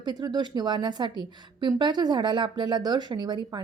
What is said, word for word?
पितृदोष निवारण्यासाठी पिंपळाच्या झाडाला आपल्याला दर शनिवारी पाणी